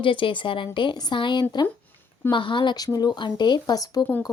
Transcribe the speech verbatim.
పూజ చేశారంటే సాయంత్రం మహాలక్ష్ములు అంటే పసుపు కుంకుమ